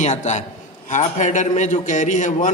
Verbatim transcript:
आता है। Half header में जो कैरी है वन